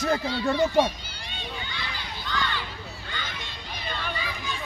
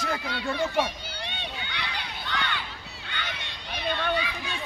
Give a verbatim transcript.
Cercano di Europa!